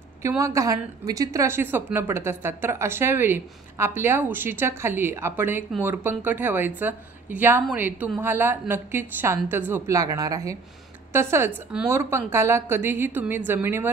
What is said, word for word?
किंवा घाण विचित्र अशी स्वप्न पडत असतात, तर अशा वेळी आपल्या उशीच्या खाली आपण एक मोरपंख ठेवायचं. यामुळे तुम्हाला नक्कीच शांत झोप लागणार आहे. तसंच मोरपंखाला कधीही तुम्ही जमिनीवर